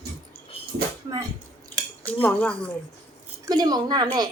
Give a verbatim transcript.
ทำไมมองหน้าแม่ไม่ได้มองหน้าแม่